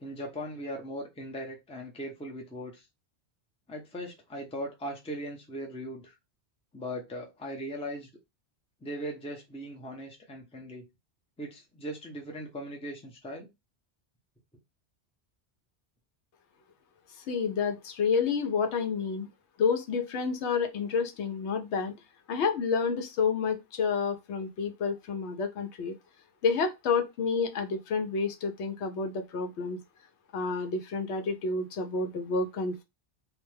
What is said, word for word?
In Japan, we are more indirect and careful with words. At first, I thought Australians were rude, but uh, I realized they were just being honest and friendly. It's just a different communication style. See, that's really what I mean. Those differences are interesting, not bad. I have learned so much uh, from people from other countries. They have taught me a different ways to think about the problems, uh, different attitudes about the work and